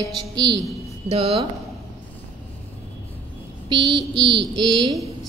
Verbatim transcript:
H E, the P E A